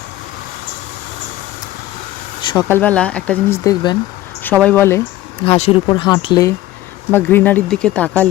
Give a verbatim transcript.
সকালবেলা একটা জিনিস দেখবেন, সবাই বলে ঘাসের উপর হাঁটলে বা গ্রিনারির দিকে তাকালে